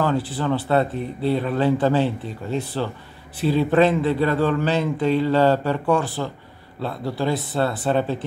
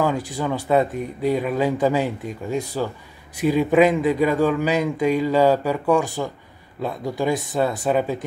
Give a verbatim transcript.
Ci sono stati dei rallentamenti, adesso si riprende gradualmente il percorso. La dottoressa Sara Pettini